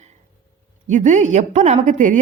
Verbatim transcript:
இது எப்போ நமக்கு தெரிய